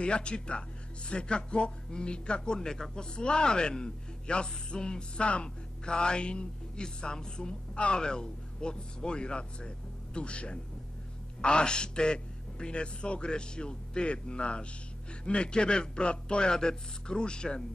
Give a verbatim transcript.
Ja čita, sekako, nikako, nekako slaven. Ja sum sam Kain i sam sum Avel od svoj race dušen. Ašte bi ne sogrešil ded naš, ne kebev bratojadec skrušen.